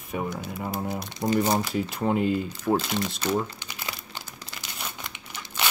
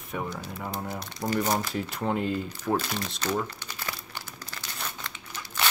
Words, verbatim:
filtering it. I don't know. We'll move on to twenty fourteen score.